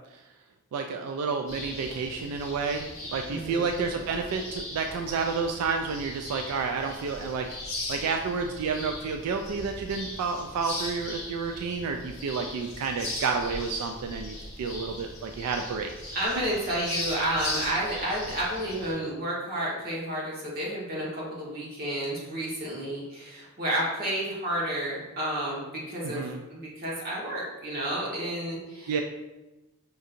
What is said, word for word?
like a little mini vacation in a way? Like, do you feel like there's a benefit to, that comes out of those times when you're just like, all right, I don't feel like like afterwards? Do you ever no feel guilty that you didn't follow, follow through your your routine, or do you feel like you kind of got away with something and you feel a little bit like you had a break? I'm gonna tell you, um, I, I I believe in work hard, play harder. So there have been a couple of weekends recently where I played harder um, because of Mm-hmm. because I work, you know, and Yeah.